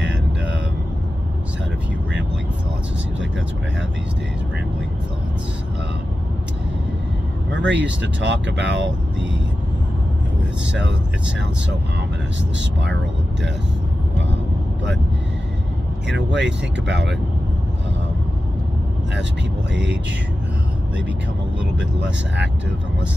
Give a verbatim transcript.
and um, just had a few rambling thoughts. It seems like that's what I have these days, rambling thoughts. Um, remember I used to talk about the, it sounds, it sounds so ominous, the spiral of death. Um, but in a way, think about it. Um, as people age, uh, they become a little bit less active and less